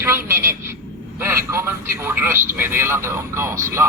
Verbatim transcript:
Three minutes. Välkommen till vårt röstmeddelande om gaslarm.